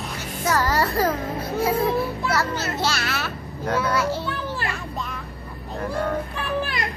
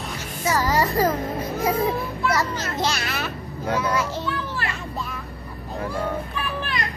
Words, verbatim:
Ke pilihan. Dadah. Dadah.